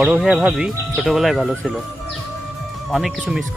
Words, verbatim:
বড় হয়ে ভাবি ছোটবেলায় ভালো ছিল, অনেক কিছু মিস